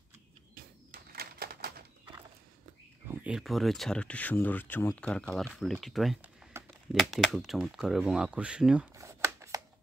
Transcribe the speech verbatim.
এরপর রয়েছে আর একটি সুন্দর চমৎকার কালারফুল একটি টয়, দেখতে খুব চমৎকার এবং আকর্ষণীয়।